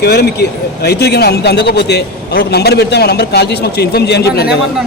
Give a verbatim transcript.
ఎవరైనా మీకు రైతులకి ఏమైనా అందకపోతే ఒక నంబర్ పెడతాం, ఆ నంబర్ కాల్ చేసి మాకు ఇన్ఫార్మ్ చేయని చెప్పి